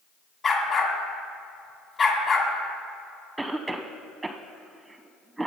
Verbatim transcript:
(no speech)